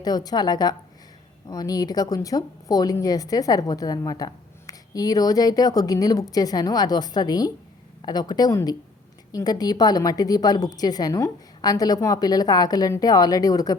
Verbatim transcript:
అయితే వచ్చో అలాగా నీట్గా కొంచెం ఫోల్డింగ్ చేస్తే సరిపోతుంది అనమాట. ఈరోజైతే ఒక గిన్నెలు బుక్ చేశాను, అది వస్తుంది, అదొకటే ఉంది. ఇంకా దీపాలు, మట్టి దీపాలు బుక్ చేశాను. అంతలోపు మా పిల్లలకి ఆకలి అంటే ఆల్రెడీ ఉడక